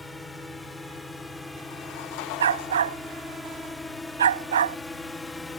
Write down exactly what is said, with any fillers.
(no speech)